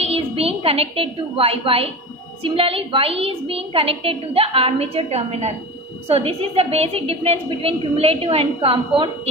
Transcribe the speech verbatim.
is being connected to Y Y. Similarly, Y is being connected to the armature terminal. So this is the basic difference between cumulative and compound.